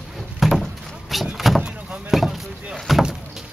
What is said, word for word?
カメラマンといてよ。